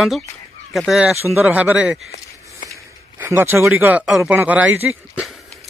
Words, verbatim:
केते सुंदर भाव में गछ गुड़िक रोपण कराई।